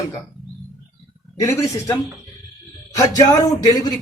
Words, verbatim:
का delivery system हजारों delivery